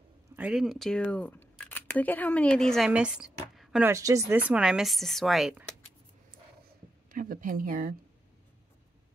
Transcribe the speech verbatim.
I didn't do... Look at how many of these I missed. Oh no, it's just this one I missed a swipe. I have the pen here.